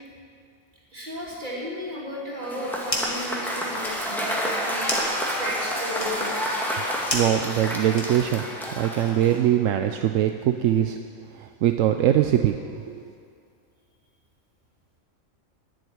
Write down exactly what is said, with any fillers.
She was telling me about how Wow, that's dedication. I can barely manage to bake cookies without a recipe.